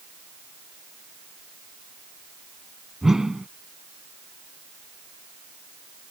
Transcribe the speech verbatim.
(no speech)